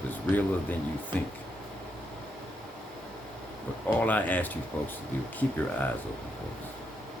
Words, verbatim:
is realer than you think. But all I ask you folks to do, keep your eyes open, folks.